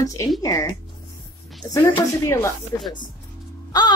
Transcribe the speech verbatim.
What's in here? Isn't there supposed to be a lot? What is this?